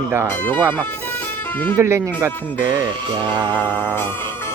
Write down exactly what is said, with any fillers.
요거 아마 링들레님 같은데, 야